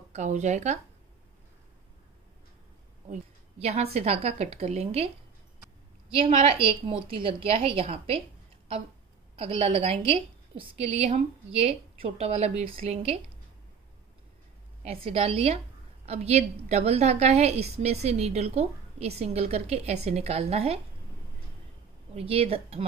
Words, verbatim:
पक्का हो जाएगा। यहाँ से धागा कट कर लेंगे। ये हमारा एक मोती लग गया है यहाँ पे। अब अगला लगाएंगे, उसके लिए हम ये छोटा वाला बीड्स लेंगे, ऐसे डाल लिया। अब ये डबल धागा है, इसमें से नीडल को ये सिंगल करके ऐसे निकालना है और ये